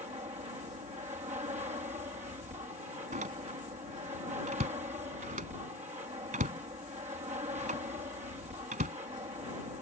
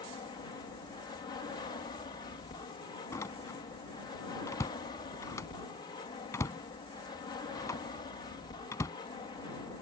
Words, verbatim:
(no speech)